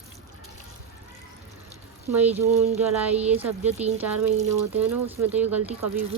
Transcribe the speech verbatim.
मई जून जुलाई ये सब जो तीन चार महीने होते हैं ना, उसमें तो ये गलती कभी भी